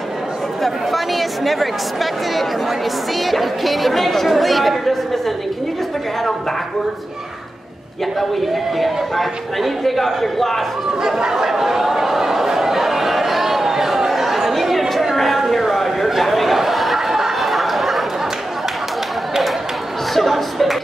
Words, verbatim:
The funniest, never expected it, and when you see it, you can't even believe sure it. Just miss anything. Can you just put your head on backwards? Yeah, that way you can. Yeah. All right. And I need to take off your glasses. I need you to turn around here, Roger. Yeah, there you go. Okay. So don't spit.